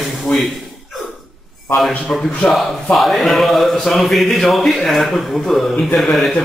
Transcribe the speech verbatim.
in cui fare non so proprio cosa fare, allora, saranno finiti i giochi e a quel punto interverrete